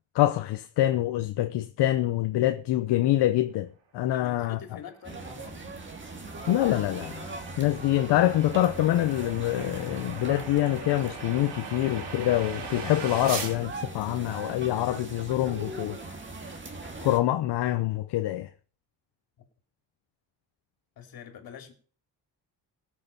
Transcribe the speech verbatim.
قزاخستان وأوزبكستان والبلاد دي وجميلة جدًا، أنا بتخطف هناك طيب؟ لا، لا، لا، لا، الناس دي أنت عارف أنت تعرف كمان ال ال البلاد دي يعني فيها مسلمين كتير وكده وبيحبوا العرب يعني بصفة عامة أو أي عربي بيزورهم بيبقوا غرماء معاهم وكده يعني. بس يعني ب بلاش